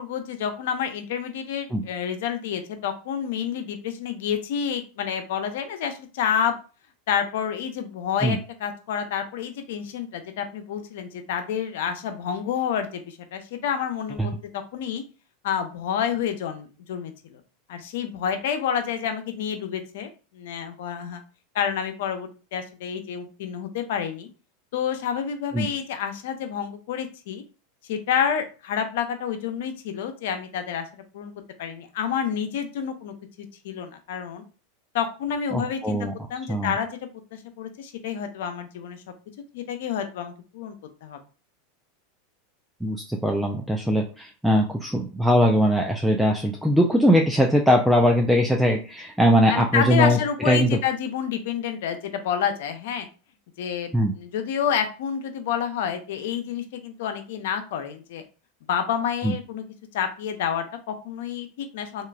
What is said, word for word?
বলব যে যখন আমার ইন্টারমিডিয়েট এর হুম। অ্যা রেজাল্ট দিয়েছে তখন মেইনলি ডিপ্রেশন এ গিয়েছি এই মানে বলা যায় না যে আসলে চাপ, তারপর এই যে ভয় হুম। একটা কাজ করা, তারপর এই যে টেনশনটা যেটা আপনি বলছিলেন যে তাদের আশা ভঙ্গ হওয়ার যে বিষয়টা সেটা আমার মনের হ্যাঁ, হ্যাঁ। মধ্যে তখনই আ ভয় হয়ে জন জন্মেছিল। আর সেই ভয়টাই বলা যায় যে আমাকে নিয়ে ডুবেছে। ন্যা বা হা কারণ আমি পরবর্তীতে আসলে এই যে উত্তীর্ণ হতে পারিনি। তো স্বাভাবিকভাবে হুম। এই যে আশা যে ভঙ্গ করেছি সেটার খারাপ লাগাটা ঐজন্যই ছিল যে আমি তাদের আশাটা পূরণ করতে পারিনি। আমার নিজের জন্য কোন কিছুই ছিল না। কারণ তখন আমি ওভাবেই ওহহো! চিন্তা করতাম আচ্ছা। যে তারা যেটা প্রত্যাশা করেছে সেটাই হয়তোবা আমার জীবনের সবকিছু। সেটাকেই হয়তোবা আমাকে পূরণ করতে হবে। বুঝতে পারলাম। এটা আসলে আ খুব সু ভালো লাগে মানে আসলে এটা আসলে খুব দুঃখজনক একই সাথে। তারপর আবার কিন্তু একই সাথে অ্যা মানে মানে আপনার তাদের জন্য আশার এটা উপরেই কিন্তু যেটা জীবন ডিপেন্ডেন্ট অ্যা যেটা বলা যায়, হ্যাঁ? যে হুম। যদিও এখন যদি বলা হয় যে এই জিনিসটা কিন্তু অনেকেই না করে যে হুম। বাবা-মায়ের কোন কিছু চাপিয়ে দেওয়াটা কখনোই ঠিক না। সন্তান